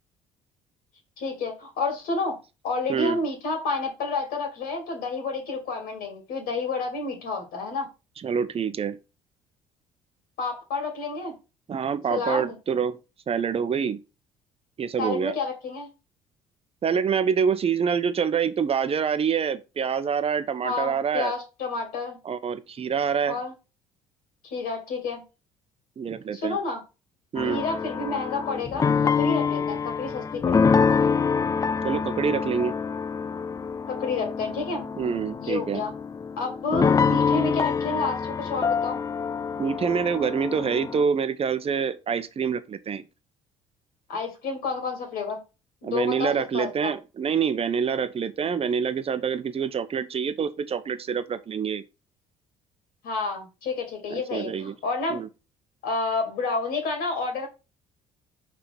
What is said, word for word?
ठीक है। और सुनो, ऑलरेडी हम हम्म। मीठा पाइनएप्पल रायता रख रहे हैं, तो दही बड़े की रिक्वायरमेंट देंगे, क्योंकि दही बड़ा भी मीठा होता है ना। चलो ठीक है। पापड़ रख लेंगे। हाँ पापड़ सलाद। तो रहो, सैलेड हो गई, ये सब हो सैलेड में गया। क्या रखेंगे? सैलेड में अभी देखो सीजनल जो चल रहा है, एक तो गाजर आ रही है, प्याज आ रहा है, टमाटर हाँ, आ रहा है, प्याज टमाटर। और खीरा आ रहा है। और खीरा, ठीक है। ये रख लेते हैं। सुनो ना, खीरा हम्म। फिर भी महंगा पड़ेगा, ककड़ी रख लेते हैं, ककड़ी सस्ती पड़ेगी। चलो ककड़ी रख लेंगे। ककड़ी रखते हैं, ठीक है। हम्म ये हो ठीक है। गया। अब मीठे में क्या रखें लास्ट में, कुछ और बताओ। मीठे में देखो गर्मी तो है ही, तो मेरे ख्याल से आइसक्रीम रख लेते हैं। आइसक्रीम कौन कौन सा फ्लेवर? दो वेनिला बताओ रख सस्ता लेते हैं। सस्ता। नहीं नहीं, वेनिला रख लेते हैं। वेनिला के साथ अगर किसी को चॉकलेट चाहिए तो उस पे चॉकलेट सिरप रख लेंगे। हाँ ठीक है ठीक है, ये ऐसा हो सही है। जाएगी। और ना हम्म। ब्राउनी का ना ऑर्डर